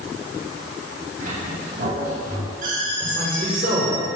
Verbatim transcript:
Precisely so.